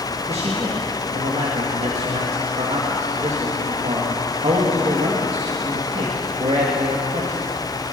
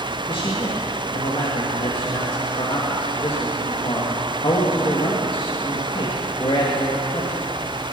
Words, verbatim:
Meskipun mulai tidak sudah terang, this is how to remember where they are.